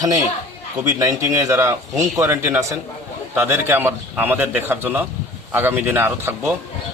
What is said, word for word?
এখানে কোভিড নাইন্টিনে যারা home quarantine আছেন তাদেরকে আমার আমাদের দেখার জন্য আগামী দিনে আরও থাকবো।